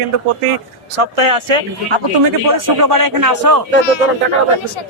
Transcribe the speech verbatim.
কিন্তু প্রতি সপ্তাহে আসে। আপু তুমি কি প্রতি শুক্রবারে এখানে আসো?